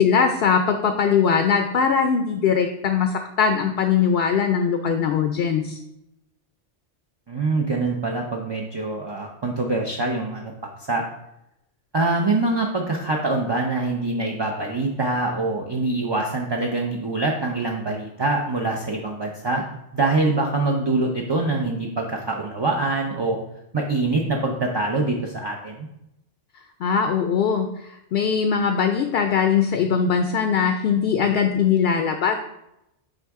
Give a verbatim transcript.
Sila sa pagpapaliwanag para hindi direktang masaktan ang paniniwala ng lokal na audience. Hmm, ganun pala 'pag medyo, ah, kontrobersyal yung ano, paksa. Ah, may mga pagkakataon ba na hindi na ibabalita o iniiwasan talagang iulat ang ilang balita mula sa ibang bansa dahil baka magdulot ito ng hindi pagkakaunawaan o mainit na pagtatalo dito sa atin? Ah, oo. May mga balita galing sa ibang bansa na hindi agad inilalabas